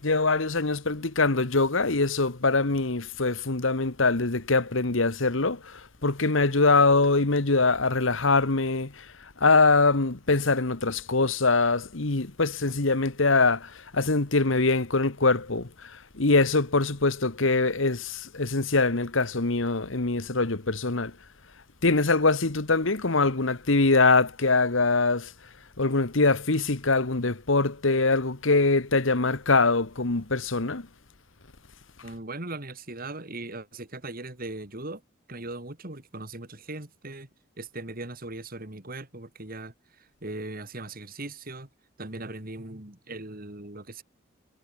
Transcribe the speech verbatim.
Llevo varios años practicando yoga y eso para mí fue fundamental desde que aprendí a hacerlo porque me ha ayudado y me ayuda a relajarme, a pensar en otras cosas y pues sencillamente a, a sentirme bien con el cuerpo. Y eso por supuesto que es esencial en el caso mío, en mi desarrollo personal. ¿Tienes algo así tú también? Como alguna actividad que hagas, alguna actividad física, algún deporte, algo que te haya marcado como persona? Mm, Bueno, en la universidad y asistí a talleres de judo, que me ayudó mucho porque conocí mucha gente, este, me dio una seguridad sobre mi cuerpo porque ya eh, hacía más ejercicio, también aprendí mm, el, lo que